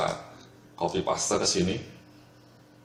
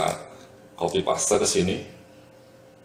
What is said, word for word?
copy paste ke sini.